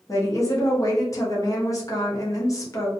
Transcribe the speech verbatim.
Lady Isabel waited till the man was gone and then spoke.